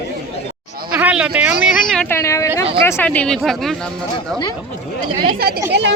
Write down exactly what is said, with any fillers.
હાલો તે અમે હે ને અટાણે આવેલા પ્રસાદી વિભાગમાં.